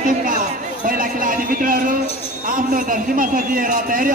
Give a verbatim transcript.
टिमका पहिला खेलाडी मित्रहरू आफ्नो दर्जीमा सजिएर तयारी